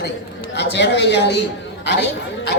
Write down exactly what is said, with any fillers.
ఆ చేరవేయాలి అని